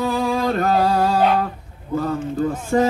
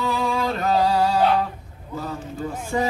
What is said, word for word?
Ora, quando sei